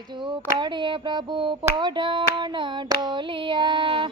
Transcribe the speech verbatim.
પડે પ્રભુ પોઢણ ડોલિયા